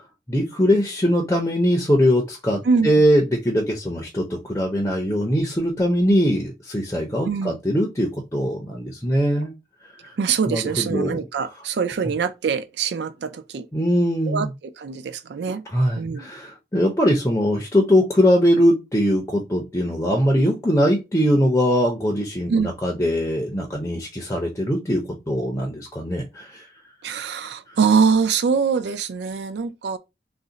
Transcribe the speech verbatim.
リフレッシュのためにそれを使っうん。て、できるだけその人と比べないようにするために、水彩画を使うん。ってるっていうことなんですね。ま、そうですね、なるほその何ど。かそういう風になってしまった時うはっーん。ていう感じですかね。はい。うん。で、やっぱりその人と比べるっていうことっていうのがあんまり良くないっていうのが、ご自身うん。の中でなんか認識されてるっていうことなんですかね？ああ、そうですね。なんか